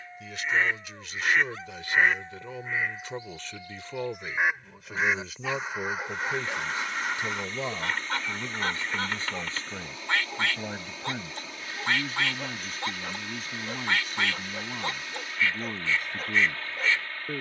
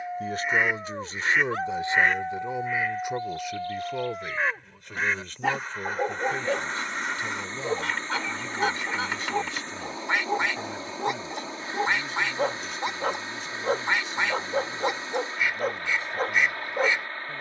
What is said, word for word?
The astrologers assured thy sire that all manner troubles should befall thee, for there is naught for it but patience, till Allah, the rigorous condition of strength, replied the prince, there is no majesty and there is no might save in Allah, the glorious, the great.